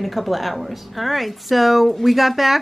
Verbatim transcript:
in a couple of hours. All right, so we got back